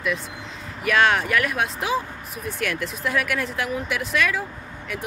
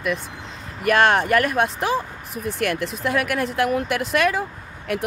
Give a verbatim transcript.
Ya, ya les bastó, suficiente. Si ustedes ven que necesitan un tercero,